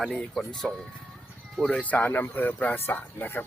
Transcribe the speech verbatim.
สถานีขนส่งผู้โดยสารอำเภอปราสาทนะครับ